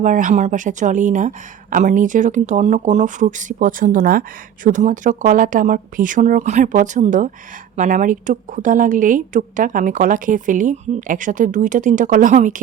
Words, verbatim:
আবার আমার বাসায় চলেই না। আমার নিজেরও কিন্তু অন্য কোনো ফ্রুটসই পছন্দ না, শুধুমাত্র কলাটা আমার ভীষণ রকমের পছন্দ। মানে আমার একটু ক্ষুধা লাগলেই টুকটাক আমি কলা খেয়ে ফেলি, একসাথে দুইটা তিনটা কলাও আমি